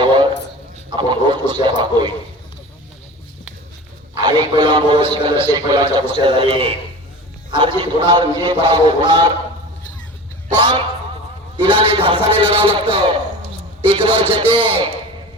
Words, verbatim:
आपण रोज कुस्त्या पाहतोय. अनेक पैलवान सिकंदर शेख पैलवानच्या कुस्त्या झाली. अर्जित होणार, विजय पराभव होणार, पण तिला धाडसाने लढावं लागतं. एक वर्ष ते